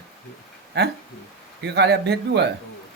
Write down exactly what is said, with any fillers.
Hah? Tiga kali habis dua.